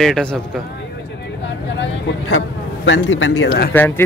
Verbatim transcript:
Rate है सबका? पुट्ठा पैंती पैंती हजार पैंतीस